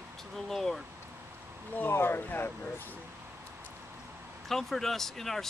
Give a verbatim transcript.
to the Lord. Lord, have mercy. Comfort us in our